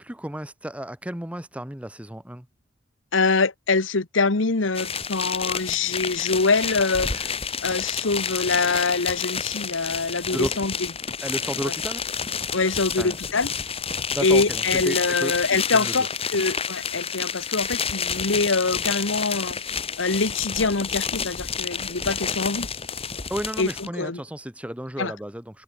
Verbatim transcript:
plus comment elle se ter à à quel moment elle se termine la saison un? Heu, elle se termine, heu, quand Gé Joël, heu heu, sauve la la jeune fille, la De l'hôp l'adolescente des elle le sort de ouais. l'hôpital? Ouais, elle sort de Enfin l'hôpital d'accord, et OK, donc elle, c'était c'est que heu, elle fait en saison deux. sorte que ouais, elle fait parce qu'en fait, il voulait, heu, carrément, heu, l'étudier en entièreté, c'est-à-dire qu'il voulait pas qu'elle soit en vie Ah oui, non, non, et mais je donc connais, hein, de toute hem, façon, c'est tiré d'un jeu à voilà. la base, hein, donc je